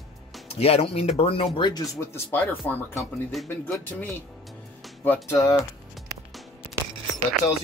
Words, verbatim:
yeah, I don't mean to burn no bridges with the Spider Farmer company. They've been good to me. But uh, that tells you